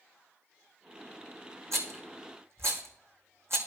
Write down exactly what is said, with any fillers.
(no speech)